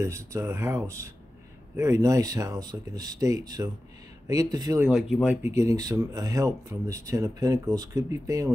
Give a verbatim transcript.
It's a house, very nice house, like an estate. So I get the feeling like you might be getting some uh, help from this Ten of Pentacles. Could be family.